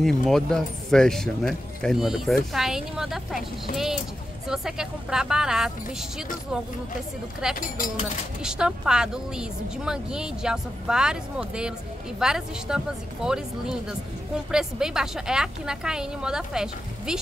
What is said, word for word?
K N Moda Fashion, né? K N Moda Fashion. K N Moda Fashion. Gente, se você quer comprar barato, vestidos longos no tecido crepe duna, estampado, liso, de manguinha e de alça, vários modelos e várias estampas e cores lindas, com um preço bem baixo, é aqui na K N Moda Fashion.